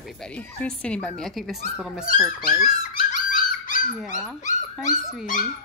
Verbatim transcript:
Everybody who's sitting by me, I think this is little Miss Turquoise. Yeah, hi sweetie.